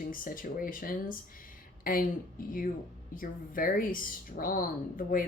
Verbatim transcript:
situations, and you you're very strong the way